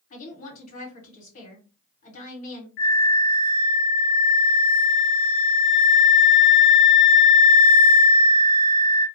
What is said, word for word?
I didn't want to drive her to despair. A dying man...